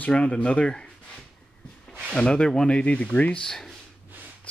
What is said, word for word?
around another another one hundred eighty degrees.